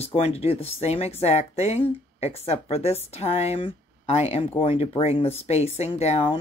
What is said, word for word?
just going to do the same exact thing, except for this time I am going to bring the spacing down